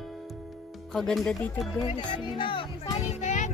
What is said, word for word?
Kaganda dito guys.